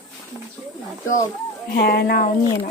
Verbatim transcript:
হ্যাঁ নাও নিয়ে নাও।